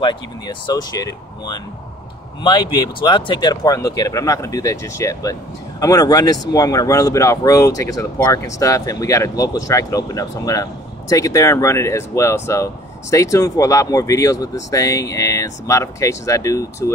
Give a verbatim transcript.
like even the associated one might be able to. I'll take that apart and look at it, but I'm not going to do that just yet. But I'm going to run this some more. I'm going to run a little bit off-road, take it to the park and stuff, and we got a local track that opened up, so I'm going to take it there and run it as well. So stay tuned for a lot more videos with this thing and some modifications I do to it.